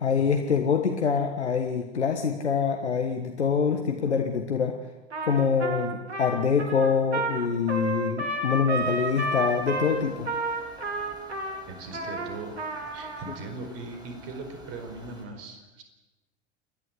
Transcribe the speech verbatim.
Hay este, gótica, hay clásica, hay de todos los tipos de arquitectura, como art deco y monumentalista, de todo tipo. Existe todo, entiendo. ¿Y, y qué es lo que predomina más?